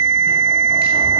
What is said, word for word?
(no speech)